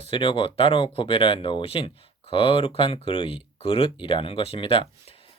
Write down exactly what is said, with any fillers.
쓰려고 따로 구별해 놓으신 거룩한 그릇, 그릇이라는 것입니다.